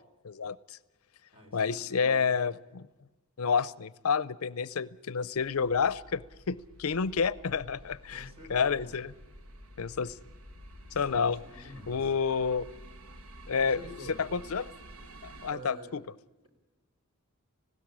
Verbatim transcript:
Exato. Mas é... Nossa, nem falo, independência financeira e geográfica, quem não quer? Cara, isso é sensacional. O... É, você tá quantos anos? Ah, tá, desculpa.